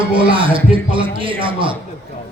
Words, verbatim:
बोला है फिर पलटिएगा मत।